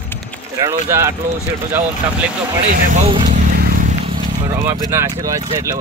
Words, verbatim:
રણુજા આટલું સીટો જાવ તકલીફ તો પડી છે બહુ, પણ રમાપીરના આશીર્વાદ છે એટલે